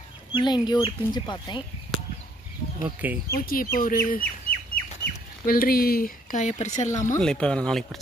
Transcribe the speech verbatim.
உள்ள எங்கேயோ ஒரு பிஞ்சு பார்த்தேன். ஓகே ஓகே இப்போ ஒரு வெள்ளரி காயை பறிச்சிடலாமா? இல்லை இப்போ வேணாம், நாளைக்கு பறிச்சு